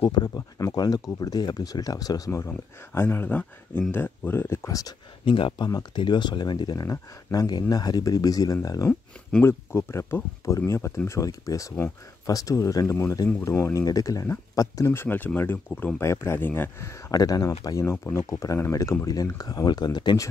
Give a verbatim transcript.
கூப்பிட்றப்போ நம்ம குழந்தை கூப்பிடுது அப்படின்னு சொல்லிட்டு அவசர அவசரமாக வருவாங்க. அதனால தான் இந்த ஒரு ரிக்வெஸ்ட். நீங்கள் அப்பா அம்மாவுக்கு தெளிவாக சொல்ல வேண்டியது என்னென்னா, நாங்கள் என்ன ஹரிபரி பிஸியில் இருந்தாலும் உங்களுக்கு கூப்பிட்றப்போ பொறுமையாக பத்து நிமிஷம் ஒதுக்கி பேசுவோம். ஃபஸ்ட்டு ஒரு ரெண்டு மூணு ரிங் விடுவோம், நீங்கள் எடுக்கலைன்னா பத்து நிமிஷம் கழிச்சு மறுபடியும் கூப்பிடுவோம், பயப்படாதீங்க. அடடா நம்ம பையனோ பொண்ணோ கூப்பிட்றாங்க நம்ம எடுக்க முடியலன்னு அவங்களுக்கு அந்த டென்ஷன்